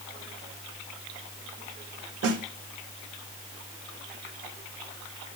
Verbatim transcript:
(no speech)